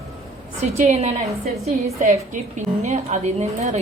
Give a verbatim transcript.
stitch ചെയ്യുന്നതിനനുസരിച്ച് ഈ safety പിന്ന് അതിൽ നിന്ന്